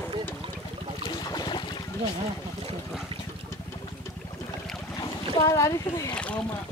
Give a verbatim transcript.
Para,